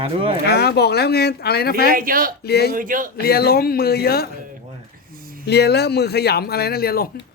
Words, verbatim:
ด้วยอ่าบอกแล้วไงอะไรนะแฟนเลียเยอะเลียเยอะเลียล้มมือเยอะเลียเลอะมือขยำอะไรนะเลียล้ม